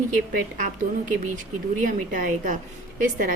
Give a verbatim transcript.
ये पेट आप दोनों के बीच की दूरियां मिटाएगा। इस तरह